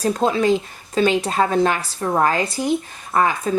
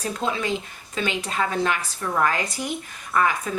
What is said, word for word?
It's important me, for me to have a nice variety, uh, for me